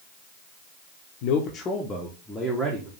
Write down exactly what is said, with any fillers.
No patrol boat lay ready.